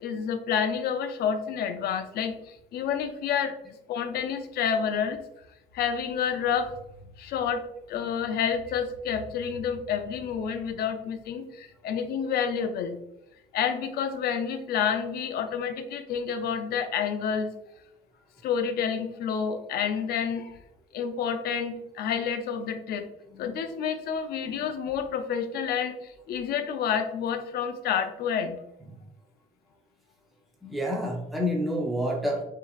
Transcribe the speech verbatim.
is uh, planning our shots in advance. Like even if we are spontaneous travelers, having a rough shot uh, helps us capturing the every moment without missing anything valuable. And because when we plan, we automatically think about the angles, storytelling flow, and then important highlights of the trip. So this makes our videos more professional and easier to watch watch from start to end. Yeah, and you know what?